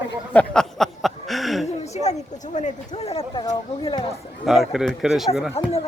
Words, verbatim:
시간 있고 저번에도 전화 갔다가 목요일에 갔어. 아 그래 그러시구나.